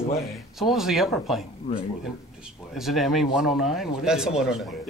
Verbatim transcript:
Way. So what was the upper plane? Right. Display. Is it M E one oh nine? What is it? That's a one oh nine.